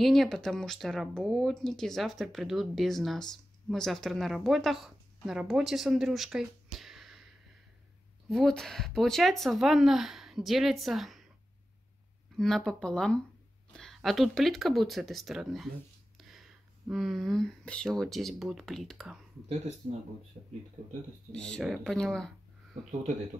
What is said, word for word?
потому что работники завтра придут без нас. Мы завтра на работах, на работе с Андрюшкой. Вот, получается, ванна делится напополам. А тут плитка будет с этой стороны? Да. М-м, все, вот здесь будет плитка. Вот эта стена будет вся плитка, вот эта стена. Все, я поняла. Вот, вот этой только